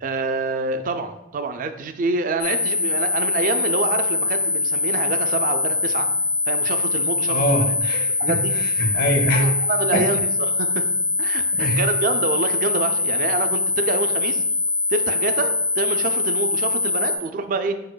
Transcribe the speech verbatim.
آه طبعا طبعا لعبت جي تي ايه. انا لعبت جي... انا أنا من ايام اللي هو عارف لما كانت بنسمينها جاتا سبعة وجاتا تسعة، فاهم، وشفره الموت وشفره اه. البنات الحاجات دي. ايوه. انا أنا من الايام دي الصراحه. كانت جامده والله، كانت جامده فشخ يعني. انا كنت ترجع يوم الخميس تفتح جاتا تعمل شفره الموت وشفره البنات وتروح بقى ايه